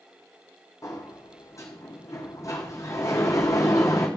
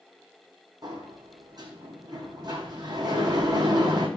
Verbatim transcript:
(no speech)